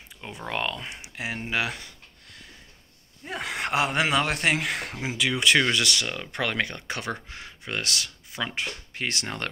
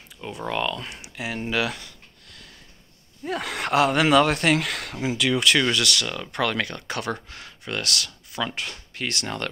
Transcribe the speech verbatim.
overall. And uh, yeah, uh, then the other thing I'm going to do too is just uh, probably make a cover for this front piece now that